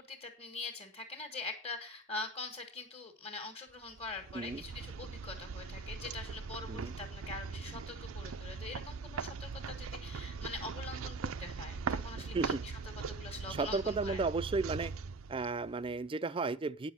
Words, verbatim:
পরবর্তীতে আপনি নিয়েছেন। থাকে না যে একটা আ কনসার্ট কিন্তু মানে অংশগ্রহণ করার পরে হুম। কিছু, কিছু অভিজ্ঞতা হয়ে থাকে যেটা আসলে হুম। পরবর্তীতে আপনাকে আরো বেশি সতর্ক করে তোলে। তো এরকম কোন সতর্কতা যদি মানে অবলম্বন করতে হয়, তখন আসলে হুম, কি, হুম। কি সতর্কতাগুলো আসলে অবলম্বন সতর্কতার মধ্যে করেন? অবশ্যই মানে আ মানে যেটা হয় যে ভিত